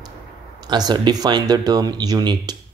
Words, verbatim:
As a define the term unit.